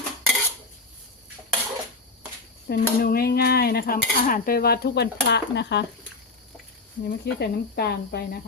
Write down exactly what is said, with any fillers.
เป็นเมนูง่ายๆนะคะอาหารไปวัดทุกวันพระนะคะนี่เมื่อกี้ใส่น้ำตาลไปนะคะ